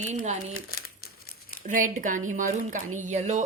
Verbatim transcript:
green కానీ red కానీ maroon కానీ yellow